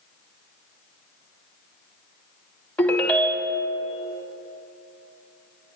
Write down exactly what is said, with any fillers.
(no speech)